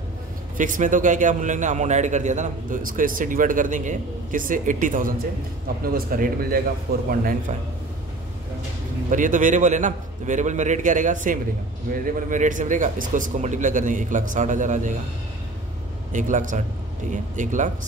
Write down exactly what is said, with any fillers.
Fix में तो क्या क्या हम लोग ने अमाउंट ऐड कर दिया था ना, तो इसको इससे डिवाइड कर देंगे किससे, एट्टी थाउजेंड से, तो अपने को इसका रेट मिल जाएगा फोर पॉइंट नाइन फाइव। पर ये तो वेरिएबल है ना, तो वेरिएबल में रेट क्या रहेगा, सेम रहेगा, वेरिएबल में रेट सेम रहेगा, इसको इसको मल्टीप्लाई कर देंगे, एक लाख साठ हज़ार आ जाएगा, एक लाख साठ, ठीक है, एक लाख